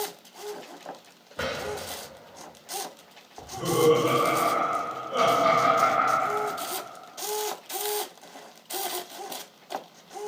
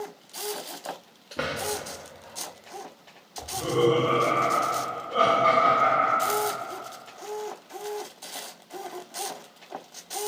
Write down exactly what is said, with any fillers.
(no speech)